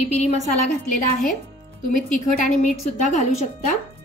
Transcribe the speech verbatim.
पिरी मसाला घातलेला आहे। तुम्ही तिखट आणि मीठ सुद्धा घालू शकता।